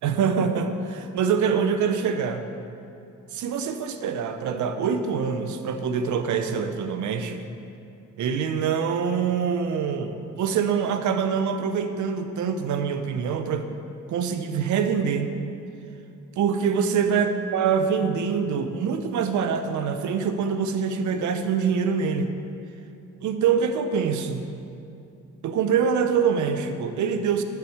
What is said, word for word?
Mas eu quero, onde eu quero chegar? Se você for esperar para dar oito anos para poder trocar esse eletrodoméstico, ele não. Você não acaba não aproveitando tanto, na minha opinião, para conseguir revender. Porque você vai acabar vendendo muito mais barato lá na frente ou quando você já tiver gasto um dinheiro nele. Então, o que é que eu penso? Eu comprei um eletrodoméstico, ele deu